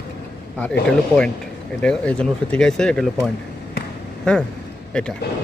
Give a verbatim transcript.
আর এটা হলো পয়েন্ট, এটা এই জন্য উপর থেকে আইছে, এটা হলো পয়েন্ট, হ্যাঁ এটা।